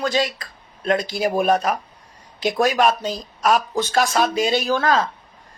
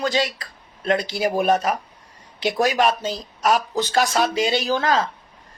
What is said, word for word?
मुझे एक लड़की ने बोला था कि कोई बात नहीं, आप उसका साथ दे रही हो ना,